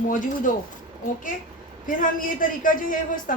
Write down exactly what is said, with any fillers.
मौजूद हो। ओके, फिर हम ये तरीका जो है वो